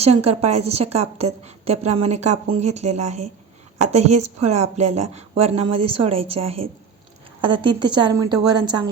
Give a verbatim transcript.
शंकरपाळ्या जशा कापतात त्याप्रमाणे कापून घेतलेला आहे। आता हेच फळ आपल्याला वरणामध्ये सोडायचे आहेत। आता तीन ते चार मिनिटं वरण चांगलं